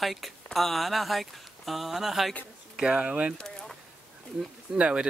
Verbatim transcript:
hike, on a hike, on a hike, going. No, it is.